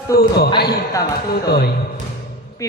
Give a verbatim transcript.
tu tổ anh ta mà tu tuổi